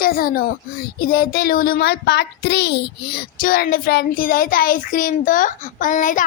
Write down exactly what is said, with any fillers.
పెట్టేశాను. ఇదైతే Lulu mall part three. చూడండి ఫ్రెండ్స్, ఇదైతే ఐస్ క్రీమ్తో మనల్ని అయితే